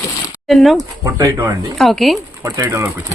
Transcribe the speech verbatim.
Potato అండి. Okay, పొటాటోలోకి వచ్చి